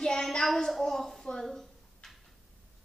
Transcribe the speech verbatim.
Yeah, and that was awful.